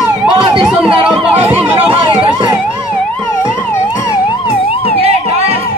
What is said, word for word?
बहुत ही सुंदर और बहुत ही मनोहारी दृश्य है।